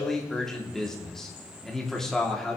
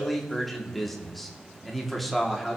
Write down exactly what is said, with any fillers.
urgent business, and he foresaw how